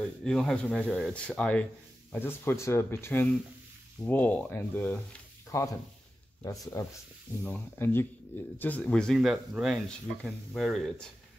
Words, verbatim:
You don't have to measure it. I, I just put uh, between wool and uh, cotton. That's, uh, you know, and you just within that range, you can vary it.